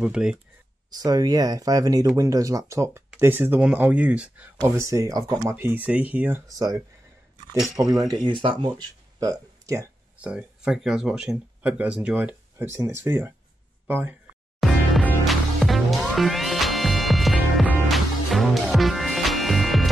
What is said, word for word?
probably. So yeah, if I ever need a Windows laptop, this is the one that I'll use. Obviously, I've got my P C here, so this probably won't get used that much. But yeah, so thank you guys for watching. Hope you guys enjoyed. Hope to see you in the next video. Bye.